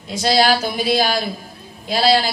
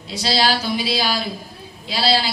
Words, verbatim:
యెషయా తొమ్మిది ఆరు. ఎలా